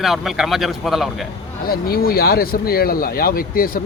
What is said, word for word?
ಅವ್ರ ಮೇಲೆ ಕ್ರಮ ಜರುಗಿಸ್ಬೋದಲ್ಲ ಅವ್ರಿಗೆ. ಅಲ್ಲ, ನೀವು ಯಾರ ಹೆಸರನ್ನು ಹೇಳಲ್ಲ, ಯಾವ ವ್ಯಕ್ತಿ ಹೆಸರು